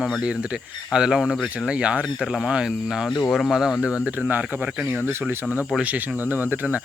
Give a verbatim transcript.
மடி இருந்துட்டு அதெல்லாம் ஒன்றும் பிரச்சனை இல்லை. யாருன்னு தெரிலமா, நான் வந்து ஓரமாக தான் வந்து வந்துட்டு இருந்தேன். அறக்க பறக்க நீ வந்து சொல்லி சொன்னதான் போலீஸ் ஸ்டேஷனுக்கு வந்து வந்துட்டு இருந்தேன்.